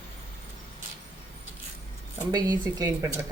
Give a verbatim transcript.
ரொம்ப easy clean பண்ணுறதுக்கு.